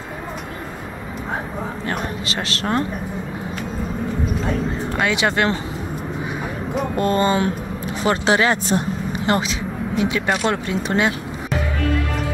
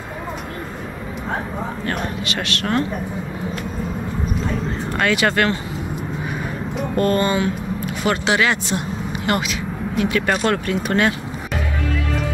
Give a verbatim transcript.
Și așa. Aici avem o fortăreață. Ia uite, intri pe acolo prin tunel.